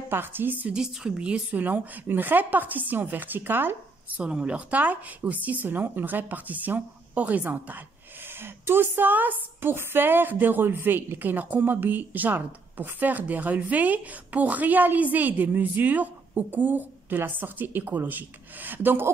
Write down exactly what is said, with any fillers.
parties se distribuer selon une répartition verticale, selon leur taille, et aussi selon une répartition horizontale. Tout ça pour faire des relevés, pour faire des relevés, pour réaliser des mesures au cours de la sortie écologique. Donc,